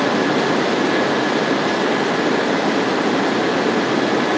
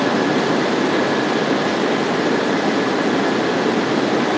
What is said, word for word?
(no speech)